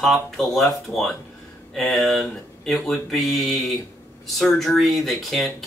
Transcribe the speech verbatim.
pop the left one. And it would be surgery. They can't